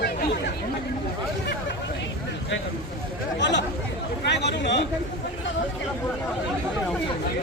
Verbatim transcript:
ल ट्राई गरौँ न